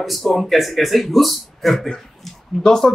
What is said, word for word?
इसको हम कैसे कैसे यूज करते हैं। दोस्तों